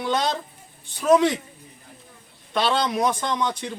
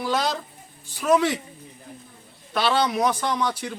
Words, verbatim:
বাংলার শ্রমিক তারা মশা মাছির